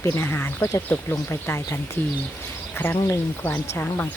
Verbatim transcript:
เป็นอาหารก็จะตกลงไปตายทันทีครั้งหนึ่งควานช้างบาง